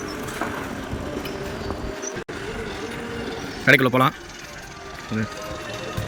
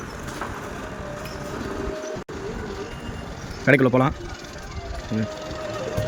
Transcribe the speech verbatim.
கடைக்குள்ளே போகலாம்.